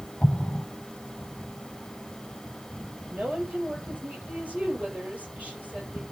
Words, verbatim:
No one can work as neatly as you, Withers, she said.